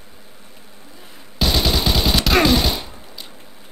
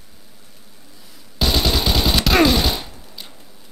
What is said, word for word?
(no speech)